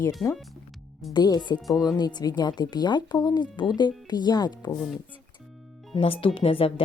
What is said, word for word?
Вірно. десять полуниць відняти п'ять полуниць буде п'ять полуниць. Наступне завдання.